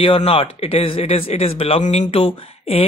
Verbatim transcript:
or not, it is it is it is belonging to a